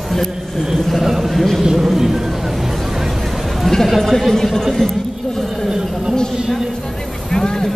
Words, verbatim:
Итак, отчеты не